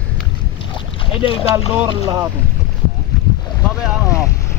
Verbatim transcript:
Edellä täällä Dorilla hatu. Mä vean